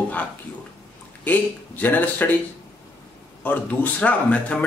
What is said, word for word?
भाग की ओर, एक जनरल स्टडीज और दूसरा मैथमेटिक्स